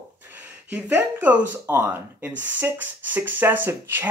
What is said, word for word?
He then goes on in six successive chapters